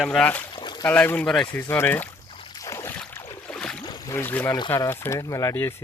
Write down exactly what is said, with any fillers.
আমরা কালাইবুন বেড়াইছি চরে ওই যে মানুষ আরো আছে মেলা দিয়েছি।